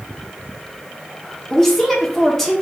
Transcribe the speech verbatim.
We've seen it before too.